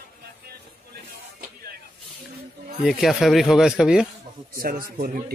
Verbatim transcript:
ये क्या फैब्रिक होगा इसका भैया? Sir four fifty